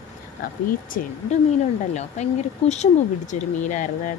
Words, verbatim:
അപ്പോൾ ഈ ചെണ്ടു മീനുണ്ടല്ലോ ഭയങ്കര കുശുമ്പ് പിടിച്ചൊരു മീനായിരുന്നു